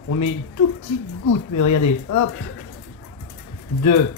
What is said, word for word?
On met une toute petite goutte, mais regardez, hop, de